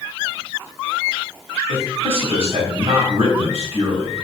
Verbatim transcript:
If Chrysippus had not written obscurely,